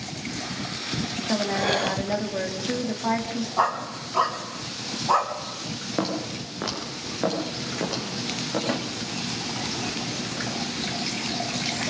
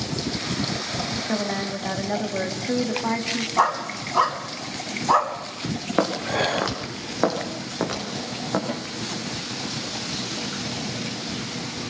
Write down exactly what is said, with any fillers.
Kawalan without another word through the five-piece.